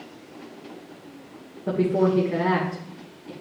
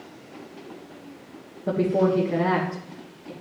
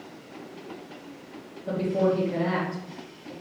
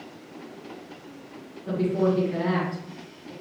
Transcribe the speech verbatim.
But before he could act,